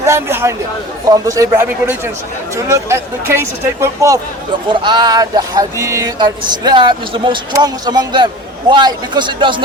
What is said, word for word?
Plan behind it from those Abrahamic religions to look at the cases they put forth. The Quran, the Hadith, and Islam is the most strongest among them. Why? Because it does not